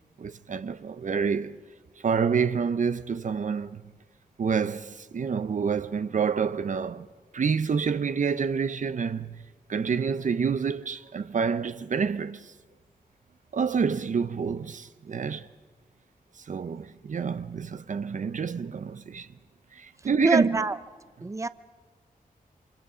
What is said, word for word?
who is kind of a very far away from this to someone who has you know who has been brought up in a pre-social media generation and continues to use it and find its benefits. Also, its loopholes there. So yeah, this was kind of an interesting conversation. Maybe we You're can right. Yeah.